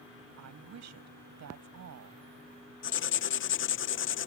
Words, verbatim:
I wish it, that's all.